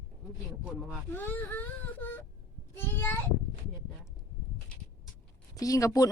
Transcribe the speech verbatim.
มึงกินกับปุ่นมาป่ะที่กินกับปุ่น